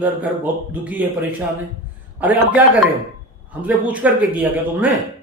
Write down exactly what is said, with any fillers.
घर बहुत दुखी है, परेशान है। अरे अब क्या करें, हमसे पूछ करके किया क्या तुमने?